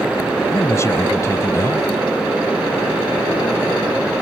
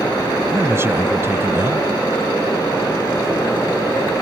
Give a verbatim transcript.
Yeah, but yeah, I could take it now.